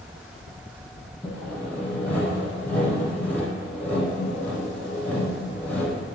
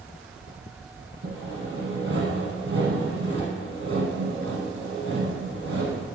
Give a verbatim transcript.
(no speech)